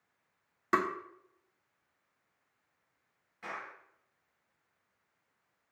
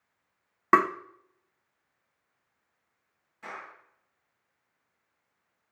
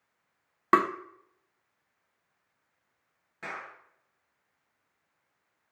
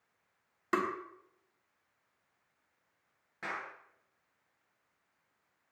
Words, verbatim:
(no speech)